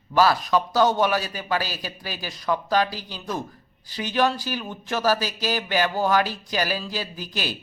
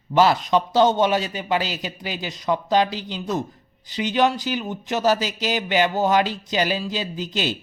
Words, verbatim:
বা সপ্তাহ বলা যেতে পারে এক্ষেত্রে, যে সপ্তাহটি কিন্তু সৃজনশীল উচ্চতা থেকে ব্যবহারিক চ্যালেঞ্জের দিকে